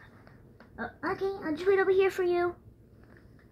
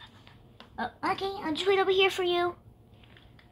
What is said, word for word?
Oh, okay, I'll just wait over here for you.